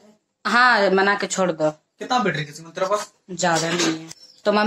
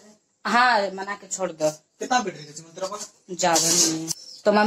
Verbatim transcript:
हाँ मना के छोड़ दो। कितना बैटरी की सिम तेरे पास? ज्यादा नहीं है तो